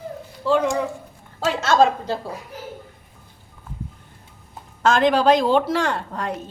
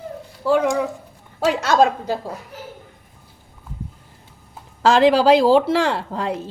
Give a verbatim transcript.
ওর ওর ওই আবার দেখো, আরে বাবাই ওঠ না ভাই।